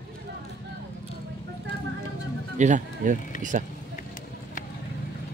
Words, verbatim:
Yun na, yun, isa.